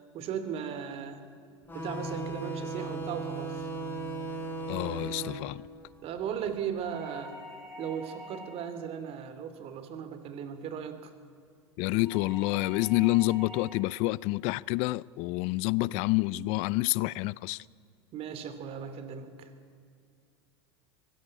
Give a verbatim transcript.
وشويه ما بتاع مثلا كده ميه شسيح وبتاع وخلاص. اه يا اسطى فاهمك. لا بقول لك ايه بقى، لو فكرت بقى انزل انا الاقصر ولا اسوان بكلمك، ايه رايك؟ يا ريت والله، باذن الله نظبط وقت، يبقى في وقت متاح كده ونظبط يا عم اسبوع، انا نفسي اروح هناك اصلا. ماشي يا اخويا بكلمك.